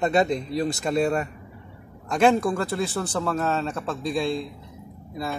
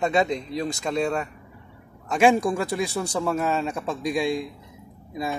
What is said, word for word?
agad eh, yung eskalera. Again, congratulations sa mga nakapagbigay na